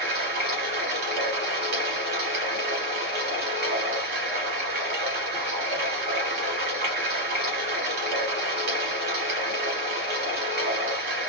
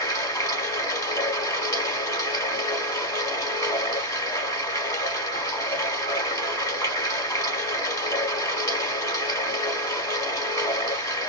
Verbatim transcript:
(no speech)